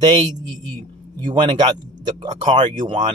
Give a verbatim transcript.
they, you, you went and got the, a car you want.